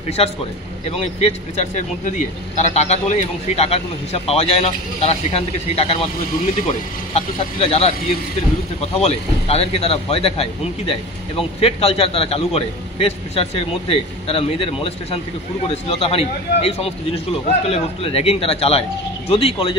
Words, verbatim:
Freshers করে এবং এই ফেক ফ্রেশার্সের মধ্যে দিয়ে তারা টাকা তোলে এবং সেই টাকার কোনো হিসাব পাওয়া যায় না। তারা সেখান থেকে সেই টাকার মাধ্যমে দুর্নীতি করে ছাত্রছাত্রীরা যারা টিএমসির বিরুদ্ধে কথা বলে তাদেরকে তারা ভয় দেখায়, হুমকি দেয় এবং থ্রেট কালচার তারা চালু করে। ফেক ফ্রেশার্সের মধ্যে তারা মেয়েদের মলেস্টেশন থেকে শুরু করে শ্লীলতাহানি এই সমস্ত জিনিসগুলো হোস্টেলে হোস্টেলে র্যাগিং তারা চালায়। যদি কলেজে